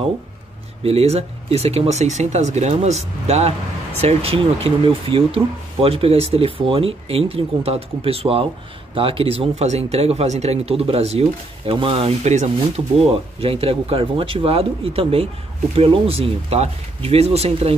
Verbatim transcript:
beleza? Esse aqui é umas seiscentas gramas, dá certinho aqui no meu filtro. Pode pegar esse telefone, entre em contato com o pessoal, tá? Que eles vão fazer entrega, fazem entrega em todo o Brasil. É uma empresa muito boa, já entrega o carvão ativado e também o perlonzinho, tá? De vez em você entrar em